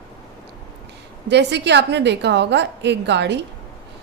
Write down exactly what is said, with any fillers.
जैसे कि आपने देखा होगा एक गाड़ी